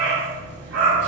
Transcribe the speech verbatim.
(no speech)